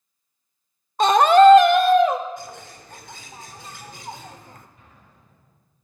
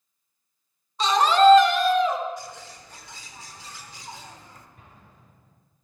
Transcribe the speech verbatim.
(no speech)